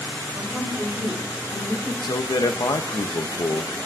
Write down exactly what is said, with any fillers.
So there are five people for